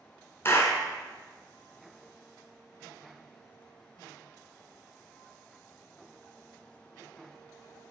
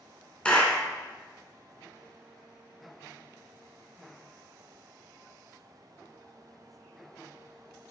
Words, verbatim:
(no speech)